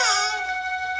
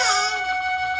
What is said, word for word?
(no speech)